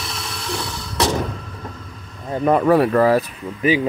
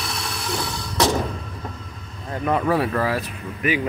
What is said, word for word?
I have not run it dry. It's a big